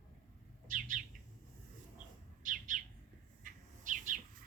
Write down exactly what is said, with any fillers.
(no speech)